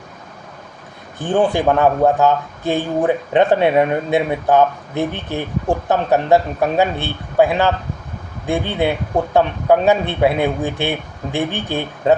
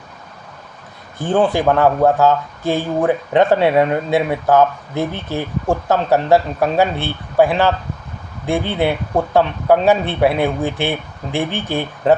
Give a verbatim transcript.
हीरों से बना हुआ था। केयूर रत्न निर्मित था। देवी के उत्तम कंगन कंगन भी पहना देवी ने उत्तम कंगन भी पहने हुए थे। देवी के